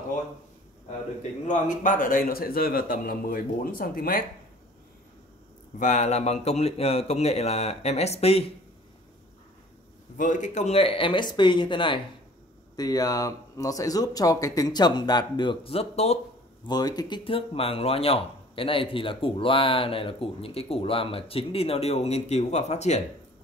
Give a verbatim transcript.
thôi. À, đường kính loa mid bass ở đây nó sẽ rơi vào tầm là mười bốn xăng ti mét và làm bằng công công nghệ là em ét pê. Với cái công nghệ em ét pê như thế này thì uh, nó sẽ giúp cho cái tiếng trầm đạt được rất tốt với cái kích thước màng loa nhỏ. Cái này thì là củ loa này là củ những cái củ loa mà chính DIN Audio nghiên cứu và phát triển.